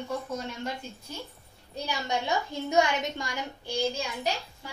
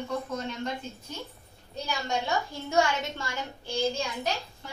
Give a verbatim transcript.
ఇంకో phone numbers ఇచ్చి ఈ నంబర్లో హిందూ అరబిక్ మానం ఏది అంటే